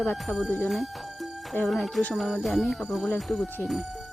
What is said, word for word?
ভাত খাবো দুজনে, তাই ভাবলাম একটু সময়ের মধ্যে আমি কাপড়গুলো একটু গুছিয়ে নিই।